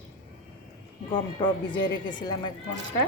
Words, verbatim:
গমটা ভিজিয়ে রেখেছিলাম এক ঘন্টা।